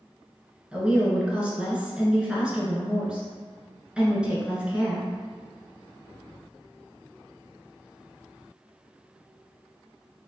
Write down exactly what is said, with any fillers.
A wheel would cost less and be faster than a horse, and would take less care.